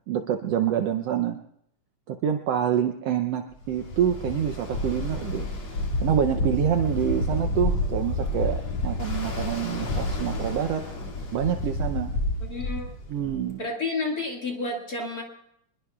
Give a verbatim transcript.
dekat Jam Gadang sana. Tapi yang paling enak itu kayaknya wisata kuliner deh. Karena banyak pilihan di sana tuh, kayak misalnya kayak makan makanan khas Sumatera Barat, banyak di sana. Hmm. Hmm. Berarti nanti dibuat jam